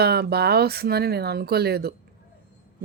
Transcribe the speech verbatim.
బాగా వస్తుందని నేను అనుకోలేదు.